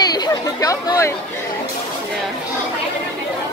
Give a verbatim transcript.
Heel mooi. Ja.